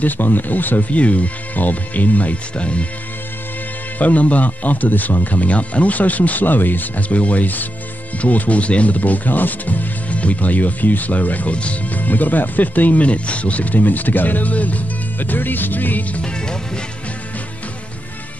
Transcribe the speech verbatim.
This one also for you, Bob in Maidstone. Phone number after this one coming up, and also some slowies as we always draw towards the end of the broadcast. We play you a few slow records. We've got about fifteen minutes or sixteen minutes to go. Gentlemen, a dirty street.